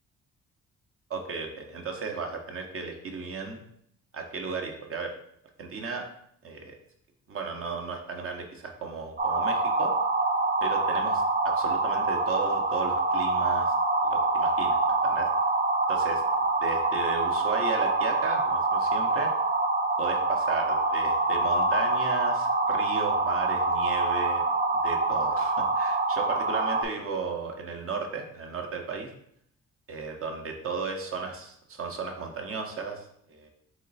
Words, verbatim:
Ok, ok. Entonces vas a tener que elegir bien a qué lugar ir. Porque, a ver, Argentina, eh, bueno, no, no es tan grande quizás como, como México, pero tenemos absolutamente de todo, todos los climas, lo que te imagines, ¿me entendés? Entonces, desde Ushuaia a La Quiaca, como decimos siempre, podés pasar desde montañas, ríos, mares, nieve, de todo. Yo particularmente vivo en el norte, en el norte del país, eh, donde todo es zonas, son zonas montañosas. eh,